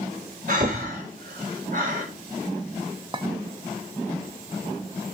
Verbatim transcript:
(no speech)